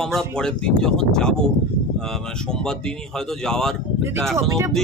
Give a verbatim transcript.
আমরা পরের দিন যখন যাব মানে সোমবার দিনই হয়তো যাওয়ার এখনো অবধি